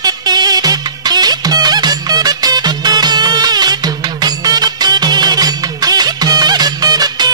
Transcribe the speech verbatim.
(no speech)